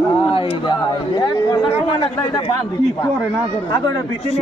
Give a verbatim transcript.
high রে high এক ঘন্টা সময় লাগলো এটা বাঁধ দিতে পারে না করে আগেটা বিটি